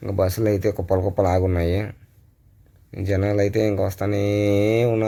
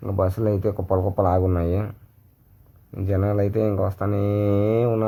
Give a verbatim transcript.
ఇంకా బస్సులు అయితే కుప్పలు కుప్పలు ఆగున్నాయి. జనాలు అయితే ఇంకా వస్తూనే ఉన్నారు.